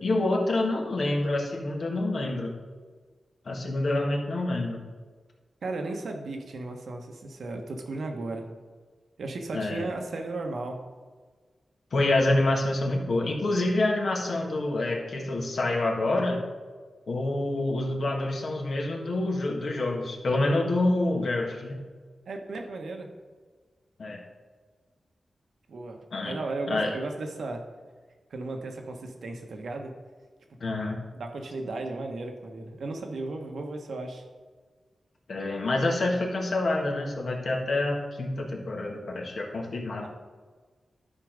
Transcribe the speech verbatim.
E o outro eu não lembro, a segunda eu não lembro. A segunda eu realmente não lembro. Cara, eu nem sabia que tinha animação, pra ser sincero. Tô descobrindo agora. Eu achei que só tinha a É, série normal. foi, as animações são muito boas. Inclusive a animação do, é, que saiu agora, o- os dubladores são os mesmos do, jo- dos jogos. Pelo menos do Garfield, né? É, né, que maneiro. É. Boa. É da Ai, hora, eu gosto, eu ai, gosto dessa. Quando mantém essa consistência, tá ligado? Tipo, aham. dá continuidade, é maneiro, que maneiro. Eu não sabia, eu vou, vou ver se eu acho. É, mas a série foi cancelada, né? Só vai ter até a quinta temporada, parece, já confirmado.